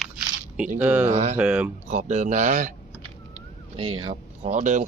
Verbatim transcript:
ยังอยู่นะเดิมขอบเดิมนะนี่ครับของเราเดิม